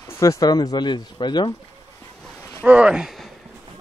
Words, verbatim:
С той стороны залезешь. Пойдем? Ой.